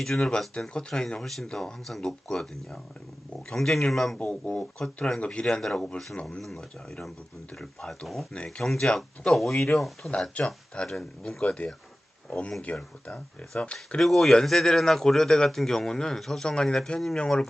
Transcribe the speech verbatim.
기준으로 봤을 땐 커트라인이 훨씬 더 항상 높거든요. 뭐 경쟁률만 보고 커트라인과 비례한다라고 볼 수는 없는 거죠. 이런 부분들을 봐도 네, 경제학부가 오히려 더 낫죠. 다른 문과대학 어문 계열보다. 그래서 그리고 연세대나 고려대 같은 경우는 서성안이나 편입영어를